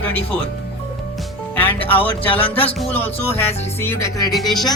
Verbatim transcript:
twenty-four. And our Jalandhar school also has received accreditation